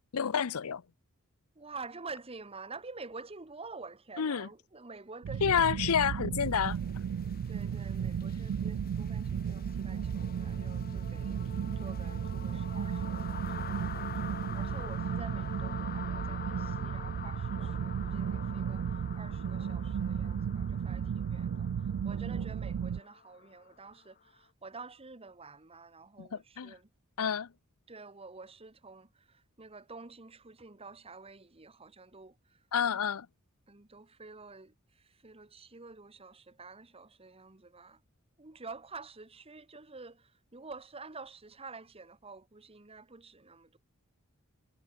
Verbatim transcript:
六个半左右。哇，这么近吗？那比美国近多了，我的天呐！嗯，那美国的是呀，是呀，很近的。对对，美国这边东半球没有西半球，还有就得坐个坐个十二十个小时。而且我是在美东，然后在美西，然后跨时区，估计得飞个二十个小时的样子吧，就反正挺远的。我真的觉得美国真的好远。我当时我当时去日本玩嘛，然后我去，嗯，对我我是从那个东京出境到夏威夷，好像都嗯嗯嗯都飞了飞了七个多小时八个小时的样子吧。主要跨时区，就是如果是按照时差来减的话，我估计应该不止那么多。